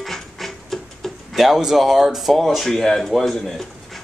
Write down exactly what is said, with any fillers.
That was a hard fall she had, wasn't it?